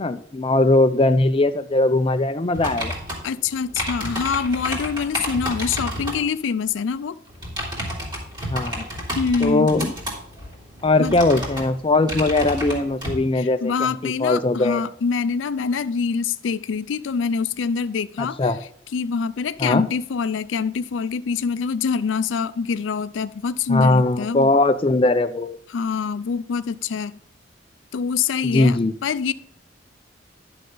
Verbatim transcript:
हाँ, mall road gun हिल ये सब जगह घूमा जाएगा, मजा आएगा। अच्छा अच्छा, हाँ मॉल रोड मैंने सुना होगा, शॉपिंग के लिए फेमस है ना वो। हाँ हम्म। तो और क्या मत- बोलते हैं, फॉल्स वगैरह भी है मसूरी में, जैसे वहां केम्प्टी पे ना, फॉल्स हो गए। हाँ मैंने ना मैं ना रील्स देख रही थी तो मैंने उसके अंदर देखा अच्छा। कि वहां पे ना कैंपटी हाँ फॉल है, कैंपटी फॉल के पीछे मतलब वो झरना सा गिर रहा होता है, बहुत सुंदर लगता हाँ, है वो। बहुत सुंदर है वो। हाँ वो बहुत अच्छा है, तो वो सही जी है। जी। पर ये